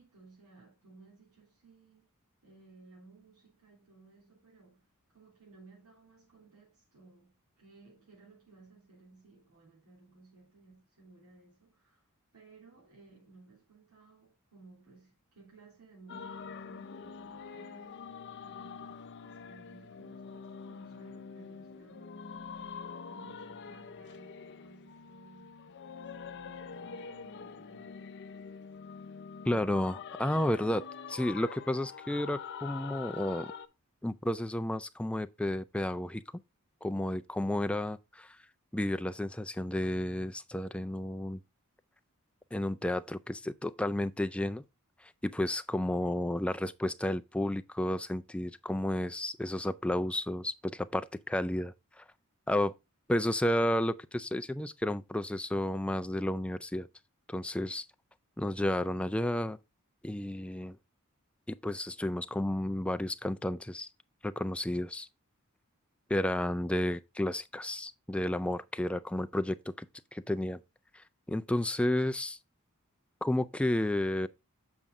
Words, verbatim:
O sea, tú me has dicho sí, eh, la música y todo eso, pero como que no me has dado más contexto. ¿Qué, qué era lo que ibas a hacer en sí? Obviamente era un concierto, ya estoy segura de eso, pero eh, no me has contado como pues qué clase de música. Claro, ah, verdad. Sí, lo que pasa es que era como un proceso más como de pe- pedagógico, como de cómo era vivir la sensación de estar en un, en un teatro que esté totalmente lleno y pues como la respuesta del público, sentir cómo es esos aplausos, pues la parte cálida. Ah, pues o sea, lo que te estoy diciendo es que era un proceso más de la universidad. Entonces nos llevaron allá y, y pues estuvimos con varios cantantes reconocidos que eran de clásicas, del amor, que era como el proyecto que, t- que tenían. Entonces, como que